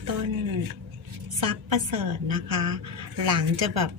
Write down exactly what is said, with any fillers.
ต้นทรัพย์ประเสริฐนะคะหลังจะแบบ